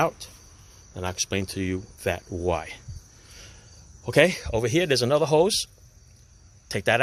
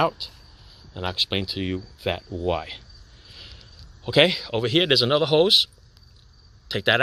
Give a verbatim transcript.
out, and I'll explain to you that why. Okay, over here there's another hose. Take that out.